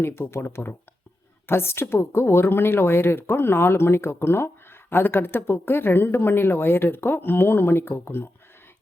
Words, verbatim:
மணி பூ போட போகிறோம். ஃபஸ்ட்டு பூக்கு ஒரு மணியில் ஒயர் இருக்கும், நாலு மணிக்கு வைக்கணும். அதுக்கடுத்த பூக்கு ரெண்டு மணியில் ஒயர் இருக்கும், மூணு மணிக்கு வைக்கணும்.